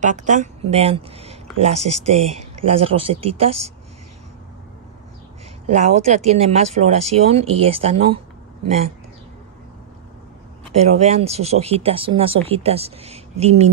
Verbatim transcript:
compacta. Vean las, este, las rosetitas. La otra tiene más floración y esta no. Vean. Pero vean sus hojitas, unas hojitas diminutas.